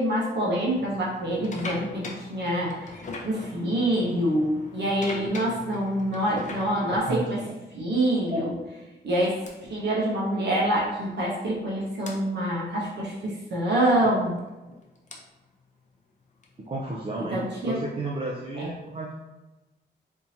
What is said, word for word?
mais polêmicas lá com ele, dizendo que ele tinha um filho, e aí ele não, não, não, não aceitou esse filho, e aí esse filho era de uma mulher lá que parece que ele conheceu numa casa de prostituição. Que confusão, né? Então, tinha... Você aqui no Brasil é. vai